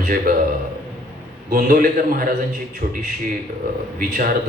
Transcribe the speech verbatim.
म्हणजे गोंदवलेकर महाराजांची एक छोटीशी विचार